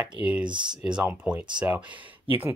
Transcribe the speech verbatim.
is is on point. So you can